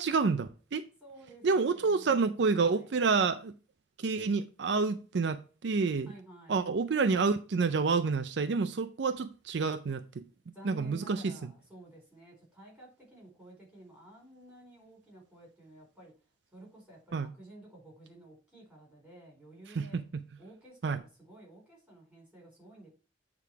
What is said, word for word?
違うんだ。え、そうです。でもお嬢さんの声がオペラ系に合うってなって、はいはい。あ、オペラに合うっていうのはじゃあワーグナーしたい。でもそこはちょっと違うってなって、なんか難残念ながしいですね。らそうですね。ちょっと体格的にも声的にもあんなに大きな声っていうのはやっぱりそれこそやっぱりはい。白人とか黒人の大きい体で余裕でオーケストはい。ラがすごいオーケストラの編成がすごいんで